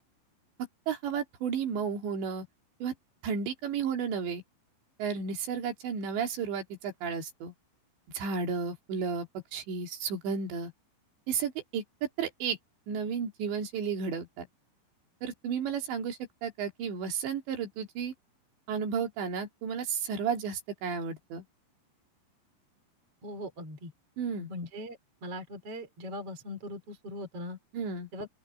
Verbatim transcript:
फक्त हवा थोडी मऊ होणं किंवा थंडी कमी होणं नव्हे, तर निसर्गाच्या नव्या सुरुवातीचा काळ असतो. झाडं, फुलं, पक्षी, सुगंध हे सगळे एकत्र एक नवीन जीवनशैली घडवतात. तर तुम्ही मला सांगू शकता का, की वसंत ऋतूची अनुभवताना तुम्हाला सर्वात जास्त काय आवडतं? हो, हो. अगदी. हं, म्हणजे मला आठवतंय जेव्हा वसंत ऋतू सुरू होतो ना, हं. तेव्हा